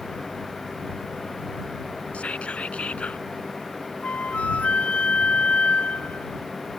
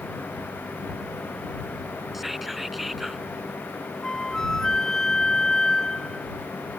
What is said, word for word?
Seiko Ekigo.